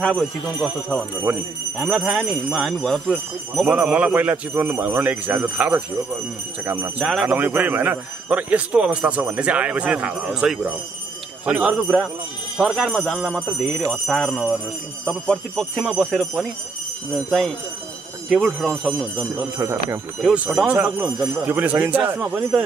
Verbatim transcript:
थाहा भयो चितवन कस्तो छ भनेर हो नि हामीलाई थाहा नि म हामी भरतपुर मलाई मलाई पहिला चितवन भनौँ न एक हिसाबले थाहा त थियो कामना नहुने कुरै भएन तर यस्तो अवस्था छ भन्ने चाहिँ आएपछि नै थाहा भयो सही कुरा हो अनि अर्को कुरा सरकारमा जान्दा मात्र धेरै हतार नगर्नुहोस् कि तपाईँ प्रतिपक्षमा बसेर पनि चाहिँ टेबल ठटाउन सक्नुहुन्छ नि त टेबल ठटाउन सक्नुहुन्छ नि त त्यो पनि सकिन्छ त्यसमा पनि त